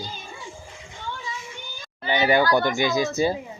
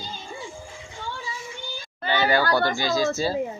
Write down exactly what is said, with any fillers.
দেখো কত ড্রেস এসছে।